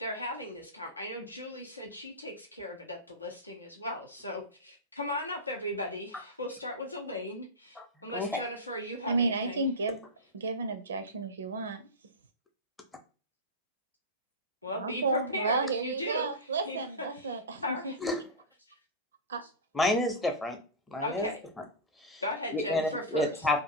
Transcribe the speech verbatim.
they're having this con- I know Julie said she takes care of it at the listing as well. So come on up, everybody. We'll start with Elaine. Unless okay. Jennifer, you have I mean, anything. I can give give an objection if you want. Well, okay. Be prepared well, if you, you do. Go. Listen, listen. uh, Mine is different. Mine okay. is different. Go ahead, Jennifer. It, it's